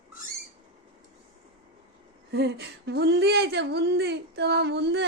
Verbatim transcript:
বুন্দি আছে বুন্দি, তোমার বন্ধু